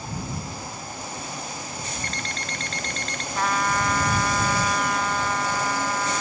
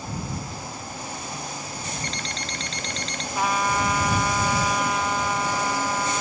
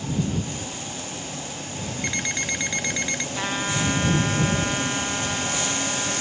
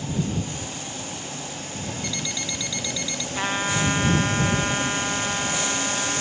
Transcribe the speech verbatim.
(no speech)